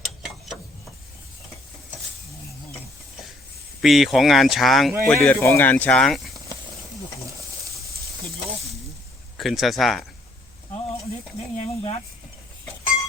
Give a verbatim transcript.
ปีของงานช้างกว่าเดือนของงานช้างขึ้นซาซาเอาเอาเล็กเล็กยังมึงรัด